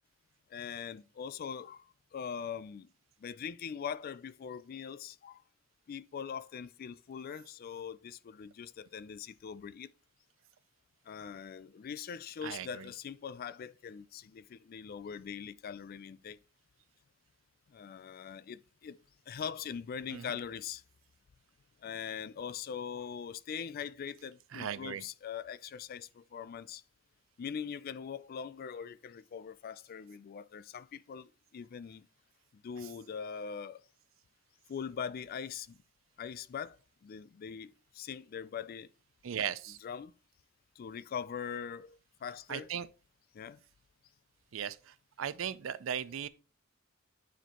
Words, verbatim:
And also, um, by drinking water before meals, people often feel fuller, so this will reduce the tendency to overeat. And research I shows that a agree. simple habit can significantly lower daily calorie intake. Uh, it, it helps in burning Hmm. calories, and also staying hydrated I agree. improves uh, exercise performance, meaning you can walk longer or you can recover faster with water. Some people even do the full body ice ice bath. They, they sink their body Yes. drum to recover I faster. think Yeah. yes. I think that the idea